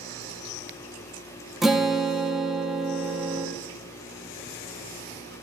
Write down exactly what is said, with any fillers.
(no speech)